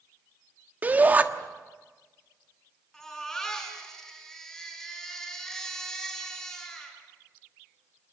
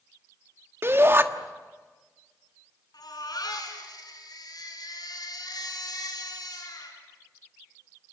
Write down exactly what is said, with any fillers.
(no speech)